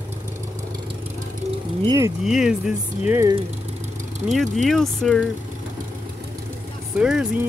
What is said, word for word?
Meu Deus do Senhor. Meu Deus, senhor. Senhorzinho.